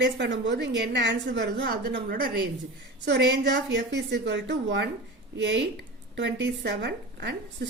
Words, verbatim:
Place பண்ணும்போது இங்கே என்ன ஆன்சர் வருதோ அது நம்மளோட range. So range of F is equal to one, eight, twenty seven and sixty.